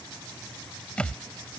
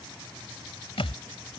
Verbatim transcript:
(no speech)